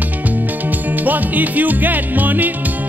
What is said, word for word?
But if you get money,